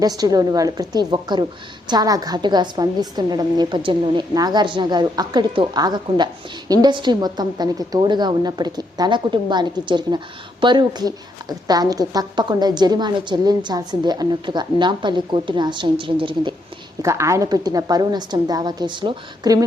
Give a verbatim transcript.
ఇండస్ట్రీలోని వాళ్ళు ప్రతి ఒక్కరూ చాలా ఘాటుగా స్పందిస్తుండడం నేపథ్యంలోనే నాగార్జున గారు అక్కడితో ఆగకుండా ఇండస్ట్రీ మొత్తం తనకి తోడుగా ఉన్నప్పటికీ తన కుటుంబానికి జరిగిన పరువుకి దానికి తప్పకుండా జరిమానా చెల్లించాల్సిందే అన్నట్లుగా నాంపల్లి కోర్టును ఆశ్రయించడం జరిగింది. ఇక ఆయన పెట్టిన పరువు నష్టం దావా కేసులో క్రిమినల్